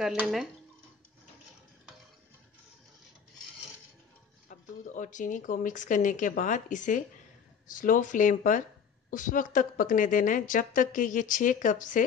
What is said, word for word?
कर लेना है। अब दूध और चीनी को मिक्स करने के बाद इसे स्लो फ्लेम पर उस वक्त तक पकने देना है जब तक कि ये छः कप से